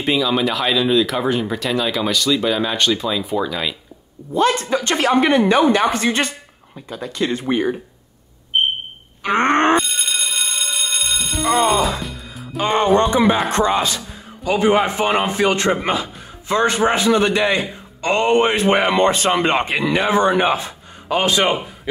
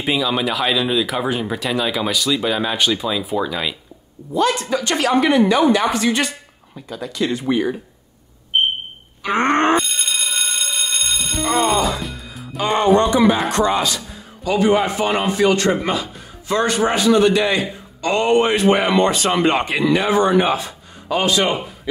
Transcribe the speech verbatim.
I'm gonna hide under the covers and pretend like I'm asleep, but I'm actually playing Fortnite. What? No, Jeffy, I'm gonna know now because you just... Oh my god, that kid is weird. Oh, oh, welcome back, Cross. Hope you had fun on field trip. First lesson of the day, always wear more sunblock. It's never enough. Also,